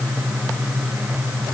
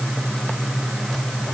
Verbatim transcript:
(no speech)